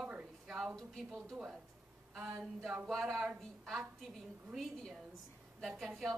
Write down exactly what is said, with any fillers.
How do people do it? And uh, what are the active ingredients that can help